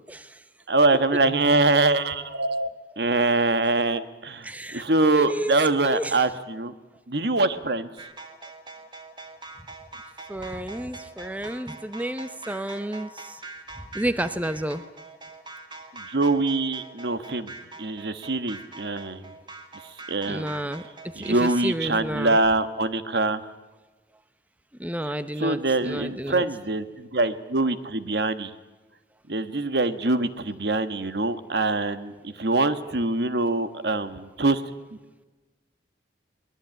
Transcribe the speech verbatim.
I was coming like, eh, eh. So that was why I asked you. Did you watch Friends? Friends, friends. The name sounds. Is it a cartoon as well? Joey, no film. It's a series. Uh, it's, um, Nah. If if it's Joey, serious, nah. Chandler, Monica. No, I did So not. there's No, I in did not. Friends. There's this guy Joey Tribbiani. There's this guy Joey Tribbiani, you know, and if he wants to, you know, um, toast